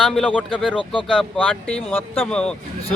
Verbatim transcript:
హామీలో కొట్టుకపోయారు ఒక్కొక్క పార్టీ మొత్తం